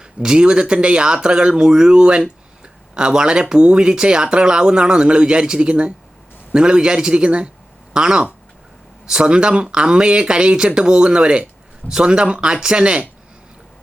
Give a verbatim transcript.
ജീവിതത്തിൻ്റെ യാത്രകൾ മുഴുവൻ വളരെ പൂവിരിച്ച യാത്രകളാവുമെന്നാണോ നിങ്ങൾ വിചാരിച്ചിരിക്കുന്നത്? നിങ്ങൾ വിചാരിച്ചിരിക്കുന്നത് ആണോ? സ്വന്തം അമ്മയെ കരയിച്ചിട്ട് പോകുന്നവരെ, സ്വന്തം അച്ഛനെ